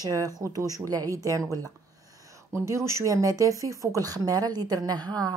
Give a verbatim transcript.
خدوش ولا عيدان ولا. ونديرو شويه مدافي فوق الخماره اللي درناها